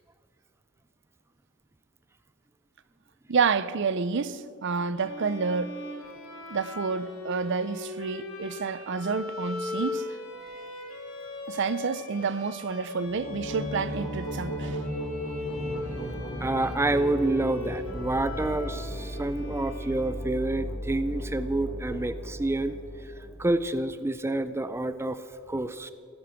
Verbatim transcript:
Yeah, it really is. Uh, the color, the food, uh, the history, it's an assault on scenes, sciences in the most wonderful way. We should plan a trip sometime. Uh, I would love that. What are some of your favorite things about Mexican cultures besides the art, of course?